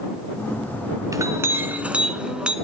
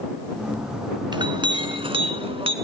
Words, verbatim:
(no speech)